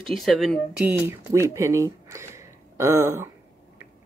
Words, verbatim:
fifty-seven D Wheat Penny. Uh,